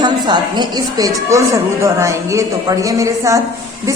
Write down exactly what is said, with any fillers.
हम साथ में इस पेज को जरूर दोहराएंगे। तो पढ़िए मेरे साथ।